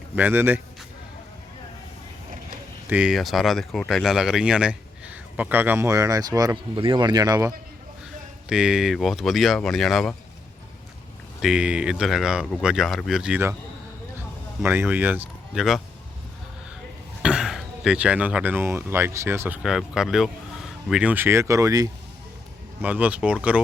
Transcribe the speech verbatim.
ਬਹਿੰਦੇ ਨੇ। ਤੇ ਆ ਸਾਰਾ ਦੇਖੋ ਟਾਈਲਾਂ ਲੱਗ ਰਹੀਆਂ ਨੇ, ਪੱਕਾ ਕੰਮ ਹੋ ਜਾਣਾ ਇਸ ਵਾਰ, ਵਧੀਆ ਬਣ ਜਾਣਾ ਵਾ ਤੇ ਬਹੁਤ ਵਧੀਆ ਬਣ ਜਾਣਾ ਵਾ। ਤੇ ਇੱਧਰ ਹੈਗਾ ਗੁੱਗਾ ਜਾਹਰ ਵੀਰ ਜੀ ਦਾ ਬਣੀ ਹੋਈ ਆ ਜਗ੍ਹਾ। ਤੇ ਚੈਨਲ ਸਾਡੇ ਨੂੰ ਲਾਈਕ ਸ਼ੇਅਰ ਸਬਸਕ੍ਰਾਈਬ ਕਰ ਲਿਓ, ਵੀਡੀਓ ਨੂੰ ਸ਼ੇਅਰ ਕਰੋ ਜੀ, ਬਹੁਤ ਬਹੁਤ ਸਪੋਰਟ ਕਰੋ।